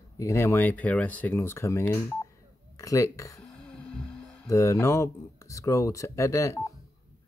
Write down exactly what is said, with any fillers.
You can hear my A P R S signals coming in. Click the knob, scroll to edit,